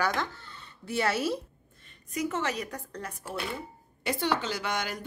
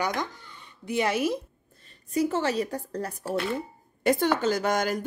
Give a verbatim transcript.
De ahí, cinco galletas, las Oreo. Esto es lo que les va a dar el